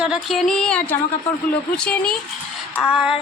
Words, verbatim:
ওটা খেয়ে নিই আর জামা কাপড়গুলো গুছিয়ে নিই। আর